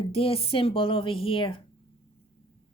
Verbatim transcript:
this symbol over here.